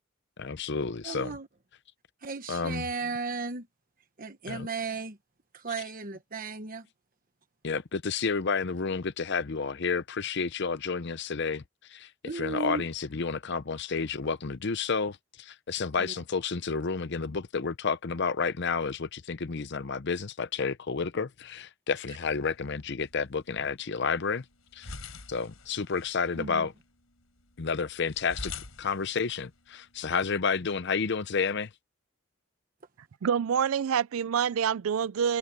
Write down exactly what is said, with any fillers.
Absolutely. So, oh, hey, um, Sharon and yeah. M A, Clay and Nathaniel. Yeah, good to see everybody in the room. Good to have you all here. Appreciate you all joining us today. If you're in the audience, if you want to come up on stage, you're welcome to do so. Let's invite some folks into the room. Again, the book that we're talking about right now is What You Think of Me Is None of My Business by Terry Cole Whitaker. Definitely highly recommend you get that book and add it to your library. So super excited about another fantastic conversation. So how's everybody doing? How you doing today, M A? Good morning. Happy Monday. I'm doing good.